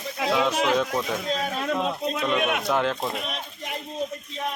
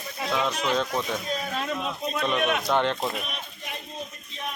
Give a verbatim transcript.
ચારસો એકોતેર, ચાર એકોતેર.